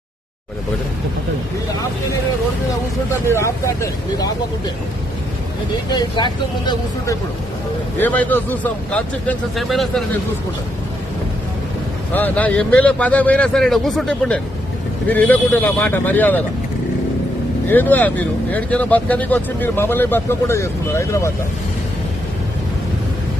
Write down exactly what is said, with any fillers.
మీరు ఆపుకునే రోడ్డు మీద కూర్చుంటా, మీరు ఆపుతా అంటే మీరు ఆపకుంటే నేను ఇంకా ఈ ట్రాక్టర్ ముందే కూర్చుంటా. ఇప్పుడు ఏమైతే చూస్తాం, కాన్సిక్వెన్సెస్ ఏమైనా సరే నేను చూసుకుంటాను. నా ఎమ్మెల్యే పదమైనా సరే ఇక్కడ కూర్చుంటే ఇప్పుడు నేను మీరు వినకుంటే నా మాట మర్యాదగా ఏదో మీరు ఏడికైనా బతకనికి వచ్చి మీరు మమ్మల్ని బతకకుండా చేస్తున్నారు హైదరాబాద్.